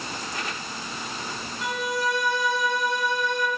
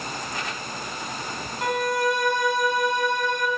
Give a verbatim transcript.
(no speech)